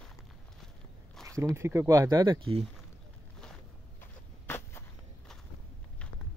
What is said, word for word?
O estrume fica guardado aqui.